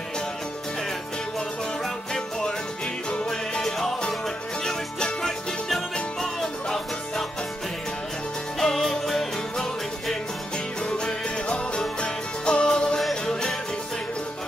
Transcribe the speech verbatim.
As he walloped around Cape Horn, heave away, all the way. You wish to Christ you'd never been born from the South Australia. All the way, rolling king, heave away, all the way, all the way, you'll hear me sing.